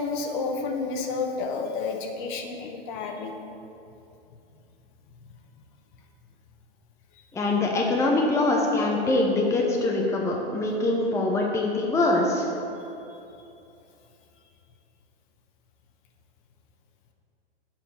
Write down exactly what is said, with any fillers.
Schools often miss out uh, the education entirely. And the economic loss can take decades to recover, making poverty the worst.